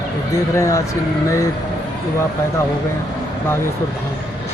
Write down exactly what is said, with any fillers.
देख रहे हैं आज के नए युवा पैदा हो गए हैं बागेश्वर धाम।